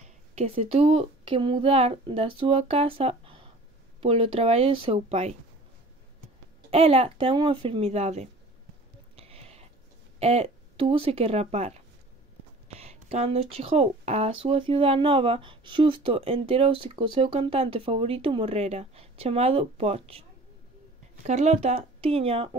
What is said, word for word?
que se tuvo que mudar da súa casa polo traballo do seu pai. Ela ten unha enfermidade e túvose que rapar. Cando chegou á súa ciudad nova, xusto enterouse que o seu cantante favorito morrera, chamado Poch. Carlota tiña